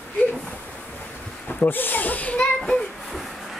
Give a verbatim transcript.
よし。